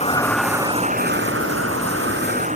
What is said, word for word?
(no speech)